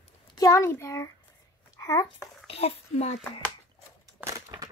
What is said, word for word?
Johnny Bear, her if mother.